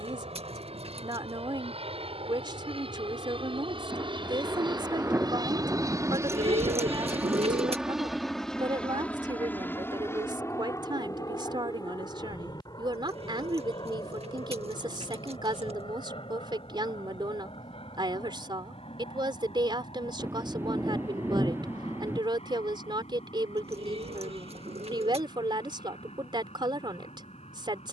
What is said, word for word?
not knowing which to rejoice over most, this unexpected find, or the failure to recover. But at last he remembered that it was quite time to be starting on his journey. You are not angry with me for thinking Missus Second Cousin the most perfect young Madonna I ever saw. It was the day after Mister Casaubon had been buried, and Dorothea was not yet able to leave her room. Very well for Ladislaw to put that color on it, said